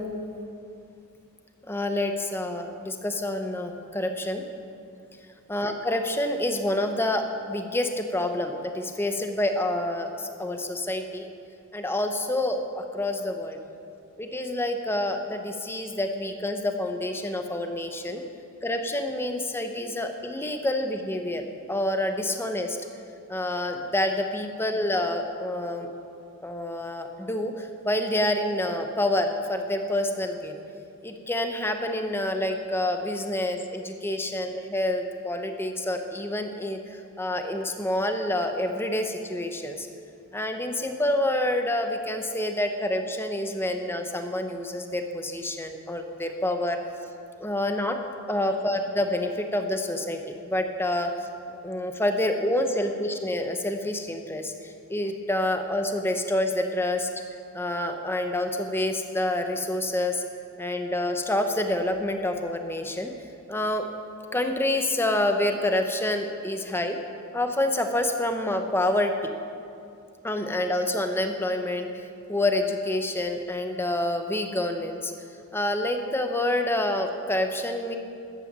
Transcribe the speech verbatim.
Uh, let's uh, discuss on uh, corruption. Uh, corruption is one of the biggest problem that is faced by uh, our society and also across the world. It is like uh, the disease that weakens the foundation of our nation. Corruption means uh, it is a illegal behavior or a dishonest uh, that the people uh, uh, uh, do while they are in uh, power for their personal gain. It can happen in uh, like uh, business, education, health, politics, or even in, uh, in small uh, everyday situations. And in simple word, uh, we can say that corruption is when uh, someone uses their position or their power uh, not uh, for the benefit of the society, but uh, mm, for their own selfish selfish interest. It uh, also destroys the trust uh, and also wastes the resources and uh, stops the development of our nation. Uh, countries uh, where corruption is high often suffers from uh, poverty um, and also unemployment, poor education, and uh, weak governance. Uh, like the word uh, corruption